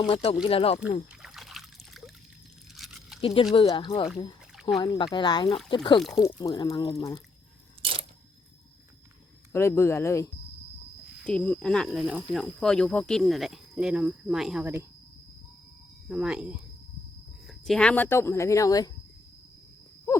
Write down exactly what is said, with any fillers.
มาต้มกินละรอบหนึ่งกินจนเบื่อเขาบอกหอยมันบักหลายเนาะจนเข่งขู่มือนะมางมมานะก็เลยเบื่อเลยกินอันนั้นเลยเนาะพี่น้องพออยู่พอกินนั่นแหละเดี๋ยวน้ำใหม่เขาก็ดิน้ำใหม่สีหามาต้มอะไรพี่น้องเอ้ยอู้